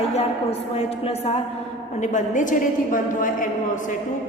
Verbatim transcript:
I R cos Y H plus R અને બંને છેડેથી બંધ હોય એનું આવશે ટુ